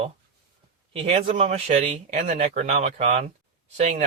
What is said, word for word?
He hands him a machete and the Necronomicon, saying that